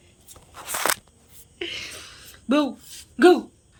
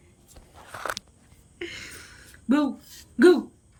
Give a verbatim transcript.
Go! Go!